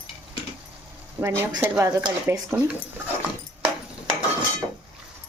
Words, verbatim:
ఇవన్నీ ఒకసారి బాగా కలిపేసుకొని